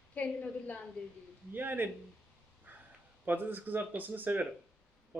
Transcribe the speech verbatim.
Kendini ödüllendirdiğin. Yani patates kızartmasını severim.